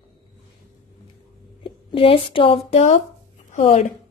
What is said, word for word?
rest of the herd.